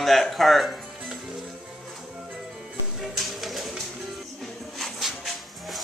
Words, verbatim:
that cart.